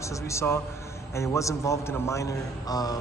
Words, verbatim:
as we saw, and it was involved in a minor uh,